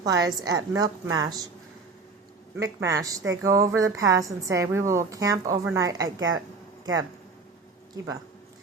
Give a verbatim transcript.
supplies at Milkmash. Mi'kmash. They go over the pass and say, "We will camp overnight at Geb, Geb, Geba."